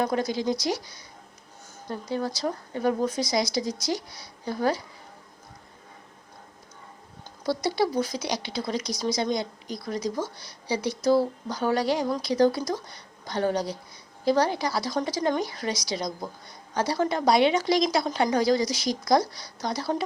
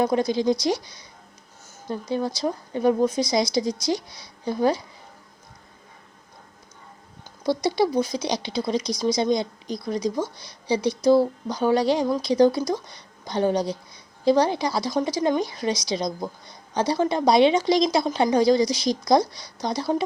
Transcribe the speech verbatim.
করে কেটে নিচ্ছি, দেখতেই পাচ্ছ। এবার বরফির সাইজটা দিচ্ছি এভাবে। প্রত্যেকটা বরফিতে একটা একটা করে কিশমিশ আমি ই করে দেবো, দেখতেও ভালো লাগে এবং খেতেও কিন্তু ভালো লাগে। এবার এটা আধা ঘন্টার জন্য আমি রেস্টে রাখবো। আধা ঘন্টা বাইরে রাখলে কিন্তু এখন ঠান্ডা হয়ে যাবে, যেহেতু শীতকাল, তো আধা ঘন্টা